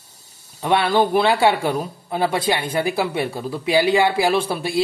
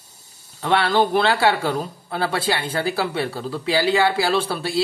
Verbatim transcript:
હવે આનો ગુણાકાર કરું અને પછી આની સાથે કમ્પેર કરું તો પહેલી આર પહેલો સ્તંભ તો